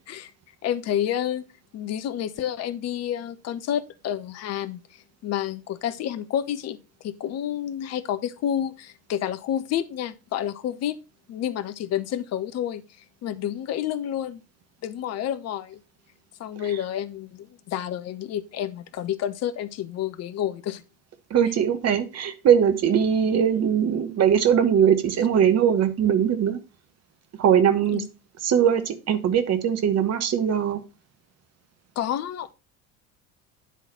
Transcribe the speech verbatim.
Em thấy uh, ví dụ ngày xưa em đi uh, concert ở Hàn mà của ca sĩ Hàn Quốc ý chị, thì cũng hay có cái khu, kể cả là khu vi ai pi nha, gọi là khu vi ai pi nhưng mà nó chỉ gần sân khấu thôi, mà đứng gãy lưng luôn, đứng mỏi ơi là mỏi. Xong bây giờ em già rồi, em nghĩ em mà còn đi concert em chỉ mua ghế ngồi thôi. Ừ, chị cũng thế. Bây giờ chị đi mấy cái chỗ đông người chị sẽ ngồi ghế ngồi rồi, không đứng được nữa. Hồi năm xưa chị em có biết cái chương trình The Masked Singer không? Có.